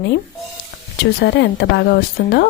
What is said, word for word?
చూసారా ఎంత బాగా వస్తుందో.